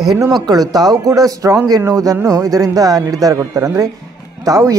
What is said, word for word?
ಹೆಣ್ಣು ಮಕ್ಕಳು ತಾವು ಕೂಡ ಸ್ಟ್ರಾಂಗ್ ಎನ್ನುವುದನ್ನು ಇದರಿಂದ ನಿರ್ಧಾರ ಕೊಡ್ತಾರೆ. ಅಂದರೆ ತಾವು